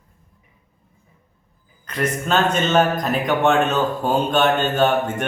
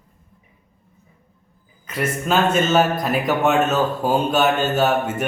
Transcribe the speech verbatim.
కృష్ణా జిల్లా కనికపాడులో హోంగార్డుగా విధులు